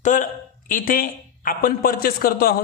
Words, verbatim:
तर इथे आपण परचेस करतो आहोत,